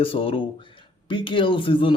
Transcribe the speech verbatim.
Oru P K L season